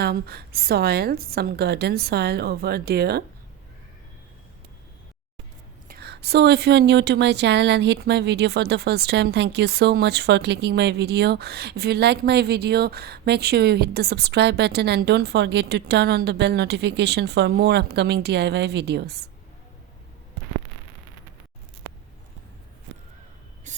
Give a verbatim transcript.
some soil, some garden soil over there. So if you are new to my channel and hit my video for the first time, thank you so much for clicking my video. If you like my video, make sure you hit the subscribe button and don't forget to turn on the bell notification for more upcoming D I Y videos.